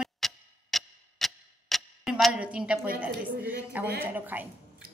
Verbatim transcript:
বাজলো তিনটা পঁয়তাল্লিশ, এখন চলো খাই।